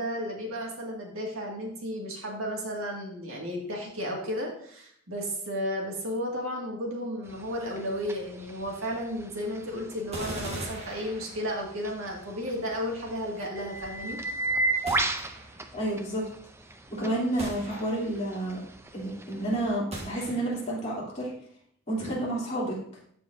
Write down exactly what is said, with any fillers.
اللي بيبقى مثلا الدافع ان انت مش حابه مثلا يعني تحكي او كده. بس بس هو طبعا وجودهم هو الاولويه، يعني هو فعلا زي ما انت قلتي اللي هو لو مثلا في اي مشكله او كده ما طبيعي ده اول حاجه هلجأ لها، فاهماني؟ ايوه بالظبط. وكمان في حوار ال- ال- ان انا بحس ان انا بستمتع اكتر وانت خارجه مع اصحابك،